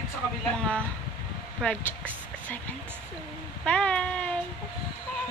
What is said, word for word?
mga projects assignments. So, bye!